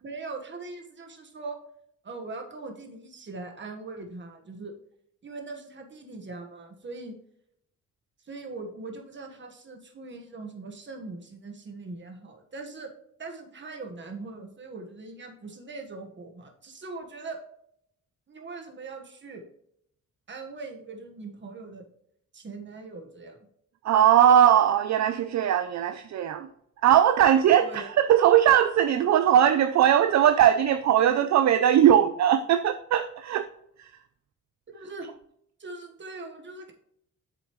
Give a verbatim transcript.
没有，他的意思就是说，呃，我要跟我弟弟一起来安慰他，就是因为那是他弟弟家嘛，所以，所以我我就不知道他是出于一种什么圣母心的心理也好，但是但是他有男朋友，所以我觉得应该不是那种火花，只是我觉得你为什么要去安慰一个就是你朋友的前男友这样？哦哦，原来是这样，原来是这样啊！我感觉对。从上次你吐槽了你的朋友，我怎么感觉你朋友都特别的勇呢？就是就是对我就是